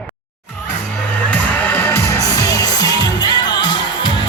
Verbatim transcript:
(no speech)